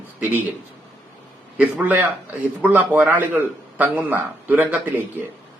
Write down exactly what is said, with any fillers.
സ്ഥിരീകരിച്ചു. Hezbollah Hezbollah പോരാളികൾ തങ്ങുന്ന തുരങ്കത്തിലേക്ക്